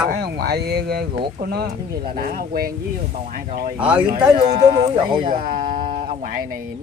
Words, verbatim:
ngoại ruột của nó như là đã quen với bà ngoại rồi. Ờ, tới lui tới lui rồi. Ông ngoại này